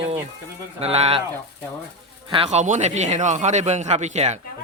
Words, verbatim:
นั่นล่ะหาข้อมูลให้พี่ให้น้องเขาได้เบิ่งครับพี่แขก